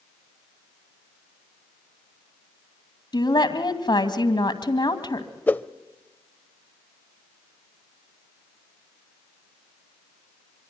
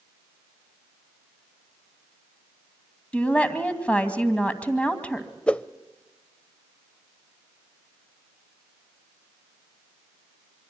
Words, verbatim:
Do let me advise you not to mount her.